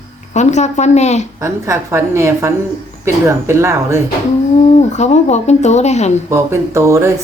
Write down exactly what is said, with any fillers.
ฝันคักฝันแน่ฝันคักฝันแน่ฝันเป็นเรื่องเป็นราวเลยโอ้เขามาบอกเป็นโตได้หั่นบอกเป็นโตเลย